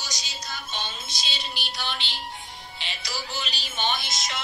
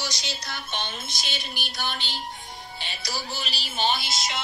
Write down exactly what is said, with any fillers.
সেথা কংসের নিধনে, এত বলি মহেশ্বর।